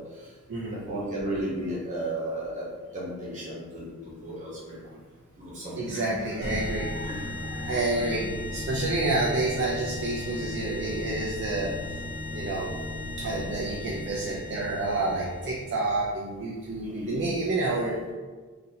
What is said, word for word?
Mhm. That one can really be a, a temptation to, to go elsewhere now, go somewhere. Exactly, I agree. I agree. Especially nowadays, not just Facebook is it, it is the you know uh, that you can visit. There are a lot like TikTok and YouTube, even even our